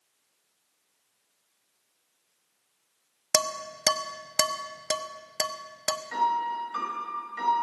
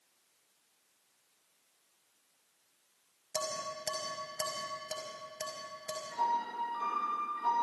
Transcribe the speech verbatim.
(no speech)